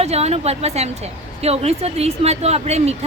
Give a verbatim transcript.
જવાનો પર્પસ એમ છે કે ઓગણીસો ત્રીસમાં તો આપણે મીઠા